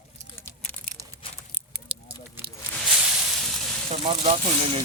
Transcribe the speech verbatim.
મારું દાખલ લઈ